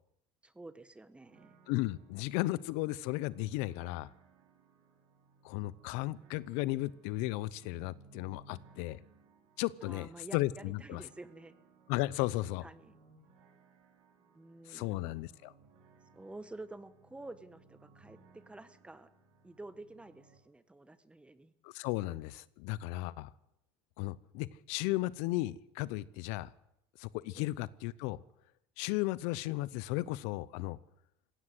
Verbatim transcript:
そうですよね。うん、時間の都合でそれができないから、この感覚が鈍って腕が落ちてるなっていうのもあって、ちょっとああ、ね、ま、やストレスやりたいでになってます。すよね。わかる、そうそうそう。確かに。うーそうなんん。ですよ。そうするともう工事の人が帰ってからしか移動できないですしね、友達の家に。そうなんです。だから、この、で、週末にかといってじゃあ、そこ行けるかっていうと、週末は週末でそれこそ、あの、